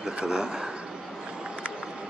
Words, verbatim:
Bakalım.